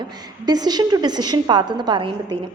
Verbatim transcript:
decision to decision path എന്ന് പറയുമ്പോഴത്തേനും